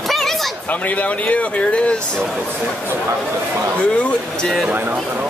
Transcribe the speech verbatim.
I'm gonna give that one to you. Here it is. Who did